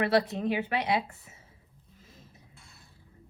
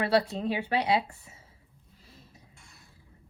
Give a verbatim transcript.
We're looking, here's my X.